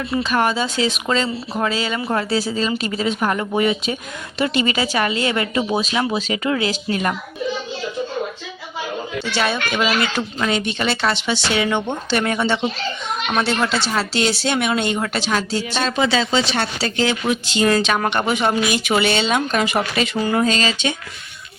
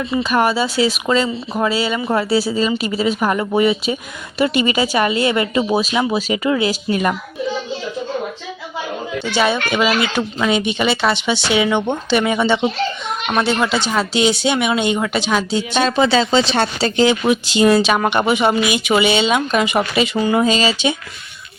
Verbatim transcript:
খাওয়া দাওয়া শেষ করে ঘরে এলাম। ঘরেতে এসে দেখলাম টিভিতে বেশ ভালো বই হচ্ছে, তো টিভিটা চালিয়ে এবার একটু বসলাম, বসে একটু রেস্ট নিলাম। তো যাই হোক, এবার আমি একটু মানে বিকালে কাজ ফাজ সেরে নেবো। তো আমি এখন দেখো আমাদের ঘরটা ঝাঁট দিয়ে এসে আমি এখন এই ঘরটা ঝাঁট দিচ্ছি। তারপর দেখো ছাদ থেকে পুরো জামা কাপড় সব নিয়ে চলে এলাম, কারণ সবটাই শুকনো হয়ে গেছে।